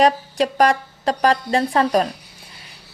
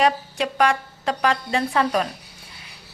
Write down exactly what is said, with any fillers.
cepat, tepat, dan santun.